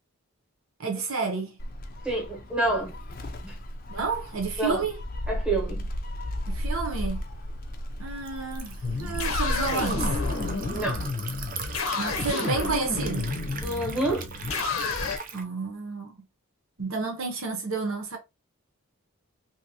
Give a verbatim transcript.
É de série? Sim, não. Não? É de filme? Não, é filme. É filme? Hum, hum, Somos Romances. Não. Um filme bem conhecido. Uhum. Hum, então não tem chance de eu não saber.